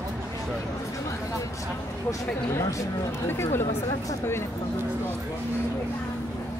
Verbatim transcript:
Perché quello passa l'altra poi viene qua.